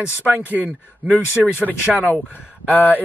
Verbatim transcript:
Spanking new series for the channel. Uh,